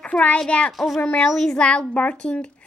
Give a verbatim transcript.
cried out over Merrill's loud barking.